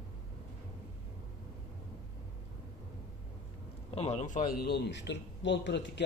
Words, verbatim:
Umarım faydalı olmuştur. Bol pratik